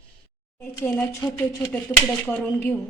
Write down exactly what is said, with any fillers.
याचे ना छोटे छोटे तुकडे करून घेऊ.